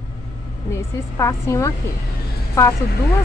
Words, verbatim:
nesse espacinho aqui. Faço duas